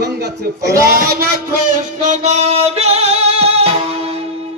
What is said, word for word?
राम कृष्ण नाम